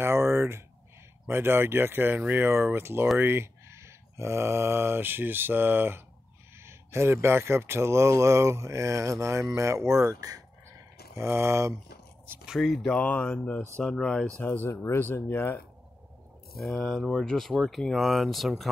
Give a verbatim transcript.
Howard, my dog Yucca, and Rio are with Lori. Uh, she's uh, headed back up to Lolo, and I'm at work. Um, it's pre-dawn, the sunrise hasn't risen yet, and we're just working on some